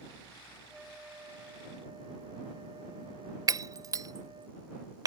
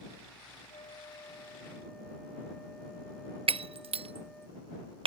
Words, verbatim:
(no speech)